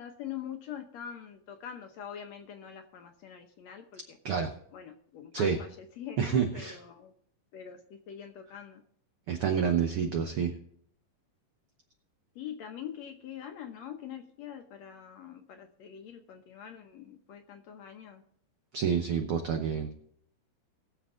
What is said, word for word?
hace no mucho están tocando, o sea, obviamente no la formación original, porque, Claro, bueno, un par sí. fallecieron, pero, pero sí seguían tocando. Están grandecitos, sí. Sí, también qué, qué ganas, ¿no? Qué energía para, para seguir, continuar después de tantos años. Sí, sí, posta que